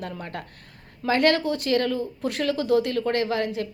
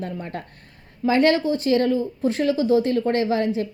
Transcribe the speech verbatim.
అనమాట. మహిళలకు చీరలు, పురుషులకు ధోతీలు కూడా ఇవ్వాలని చెప్పి